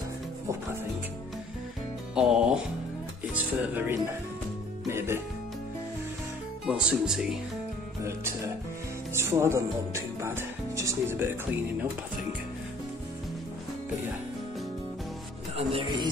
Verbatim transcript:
up, I think, or it's further in, maybe. We'll soon see. But uh, this floor doesn't look too bad. It just needs a bit of cleaning up, I think. But yeah, and there it is.